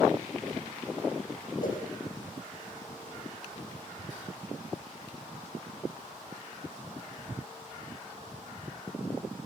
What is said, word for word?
(no speech)